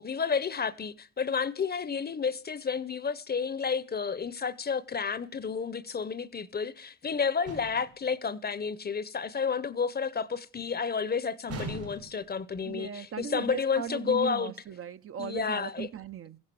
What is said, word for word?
we were very happy. But one thing I really missed is when we were staying like uh, in such a cramped room with so many people, we never lacked like companionship. If, if I want to go for a cup of tea, I always had somebody who wants to accompany me. Yes, that If is the somebody best wants part to of go living in out, hostel, right? You always have a yeah, companion.